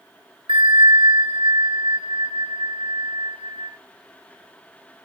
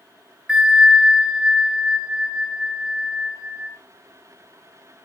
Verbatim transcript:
(no speech)